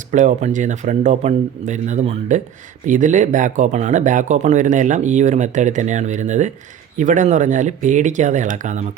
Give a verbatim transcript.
Display open ചെയ്യുന്ന front open വരുന്നതുമുണ്ട്. ഇതിൽ back open ആണ്. ബാക്ക് ഓപ്പൺ വരുന്നതെല്ലാം ഈ ഒരു മെത്തേഡിൽ തന്നെയാണ് വരുന്നത്. ഇവിടെ എന്ന് പറഞ്ഞാൽ പേടിക്കാതെ ഇളക്കാം നമുക്ക്.